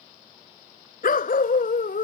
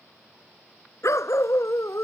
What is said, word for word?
(no speech)